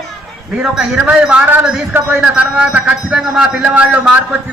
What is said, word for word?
మీరు ఒక ఇరవై వారాలు తీసుకుపోయిన తర్వాత ఖచ్చితంగా మా పిల్లవాళ్ళు మార్పు వచ్చి